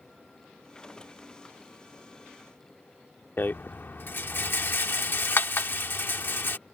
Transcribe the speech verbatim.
Go.